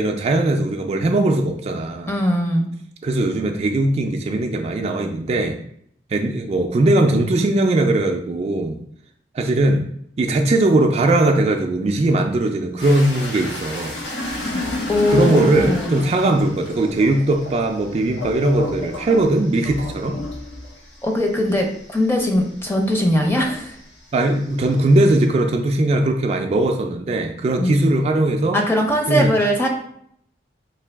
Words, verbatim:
이런 자연에서 우리가 뭘 해먹을 수가 없잖아. 음. 그래서 요즘에 되게 웃긴 게 재밌는 게 많이 나와 있는데 엔- 뭐 군대 가면 전투식량이라 그래가지고 사실은 이 자체적으로 발화가 돼가지고 음식이 만들어지는 그런 게 있어. 그런 거를 좀 오. 사가면 좋을 것 같아. 거기 제육덮밥, 뭐 비빔밥 이런 것들을 팔거든? 밀키트처럼. 어, 그 근데 군대식 전투식량이야? 아니, 전 군대에서 이제 그런 전투식량을 그렇게 많이 먹었었는데 그런 음. 기술을 활용해서 아, 그런 음, 컨셉을 사,